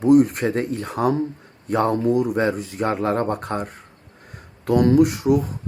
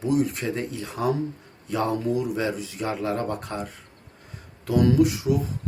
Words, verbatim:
Bu ülkede ilham, yağmur ve rüzgarlara bakar. Donmuş ruh